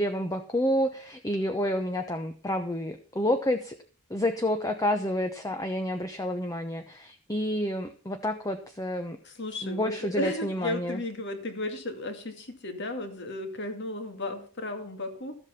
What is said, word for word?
в левом боку, или ой, у меня там правый локоть затек, оказывается, а я не обращала внимания. И вот так вот э, Слушай, вот больше уделять я вот внимание. тебе говорю, ты говоришь, ощутите, да, вот э, кольнуло в, ба- в правом боку.